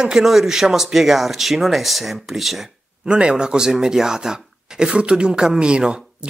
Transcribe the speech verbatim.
Anche noi riusciamo a spiegarci, non è semplice, non è una cosa immediata, è frutto di un cammino, di